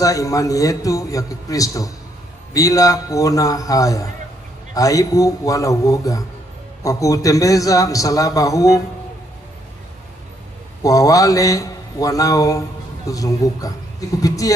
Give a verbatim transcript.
imani yetu ya Kikristo bila kuona haya, aibu wala uoga, kwa kuutembeza msalaba huu kwa wale wanaotuzunguka. Kupitia